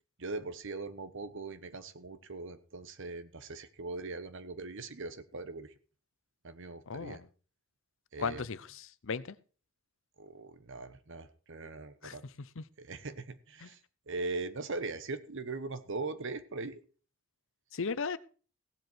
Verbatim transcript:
Yo de por sí duermo poco y me canso mucho, entonces no sé si es que podría con algo, pero yo sí quiero ser padre, por ejemplo. A mí me Oh. gustaría. ¿Cuántos eh, hijos? ¿Veinte? Uy, no, no, no, no, no, no, no tanto. Eh, eh, no sabría decirte, yo creo que unos dos o tres por ahí. Sí, ¿verdad?